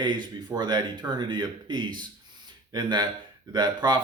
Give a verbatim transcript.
days before that eternity of peace, and that that prophecy